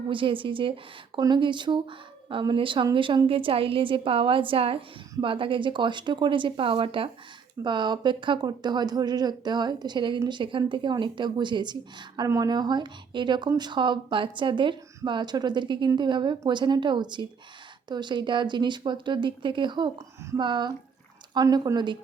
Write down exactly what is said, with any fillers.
বুঝেছি যে কোনো কিছু মানে সঙ্গে সঙ্গে চাইলে যে পাওয়া যায় বা তাকে যে কষ্ট করে যে পাওয়াটা বা অপেক্ষা করতে হয়, ধৈর্য ধরতে হয়, তো সেটা কিন্তু সেখান থেকে অনেকটা বুঝেছি। আর মনে হয় এরকম সব বাচ্চাদের বা ছোটোদেরকে কিন্তু এভাবে বোঝানোটা উচিত। তো সেইটা জিনিসপত্রর দিক থেকে হোক বা অন্য কোনো দিক